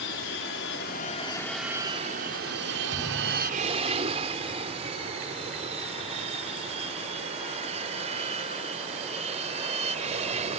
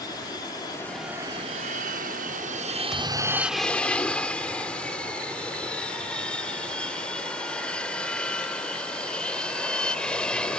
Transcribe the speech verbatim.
(no speech)